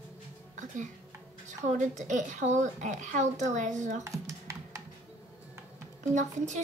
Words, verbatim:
Okay, it's hold it, it hold it held the lasers off. Nothing too